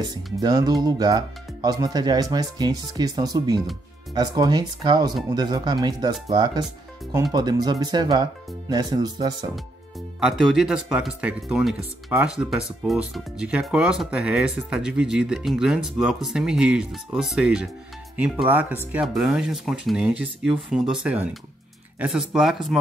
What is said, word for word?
dando lugar aos materiais mais quentes que estão subindo. As correntes causam um deslocamento das placas, como podemos observar nessa ilustração. A teoria das placas tectônicas parte do pressuposto de que a crosta terrestre está dividida em grandes blocos semirrígidos, ou seja, em placas que abrangem os continentes e o fundo oceânico. Essas placas